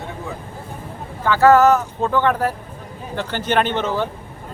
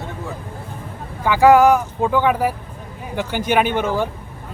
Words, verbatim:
काका फोटो काढतायत दख्खनची राणी बरोबर.